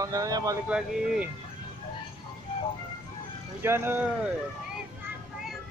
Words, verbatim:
Ondalnya balik lagi. Hujan, euy.